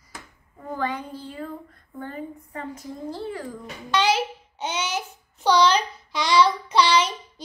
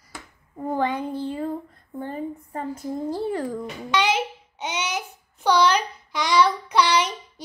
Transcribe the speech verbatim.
when you learn something new. A is for how kind